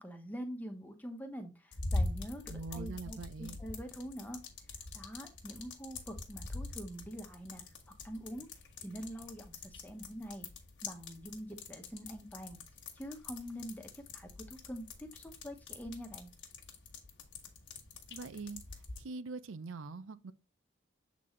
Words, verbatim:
hoặc là lên giường ngủ chung với mình và nhớ rửa tay Ồ, ra là sau khi vậy. chơi với thú nữa. Đó, những khu vực mà thú thường đi lại nè hoặc ăn uống thì nên lau dọn sạch sẽ mỗi ngày bằng dung dịch vệ sinh an toàn, chứ không nên để chất thải của thú cưng tiếp xúc với trẻ em nha bạn. Vậy khi đưa trẻ nhỏ hoặc